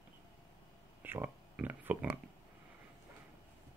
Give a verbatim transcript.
So, ne, fuck that.